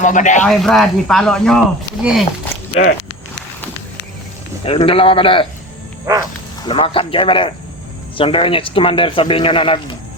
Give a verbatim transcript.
Ay, Brad, ipalo nyo. Sige. Sige. Kayong dalawa, Bade. Lumakad kayo, Bade. Sunduin niyo si Commander, sabihin nyo na nag